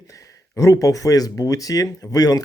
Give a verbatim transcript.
Група у Фейсбуці, вигон